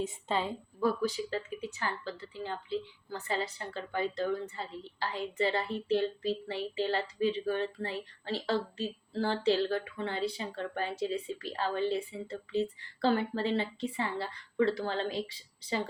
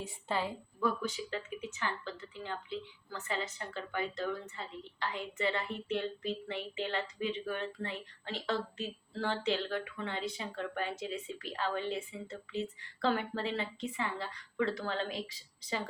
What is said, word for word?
दिसत आहे. बघू शकतात किती छान पद्धतीने आपली मसाला शंकरपाळी तळून झालेली आहे. जराही तेल पीत नाही, तेलात विरघळत नाही आणि अगदी न तेलकट होणारी शंकरपाळ्यांची रेसिपी आवडली असेल तर प्लीज कमेंटमध्ये नक्की सांगा. पुढे तुम्हाला मी एक शंकर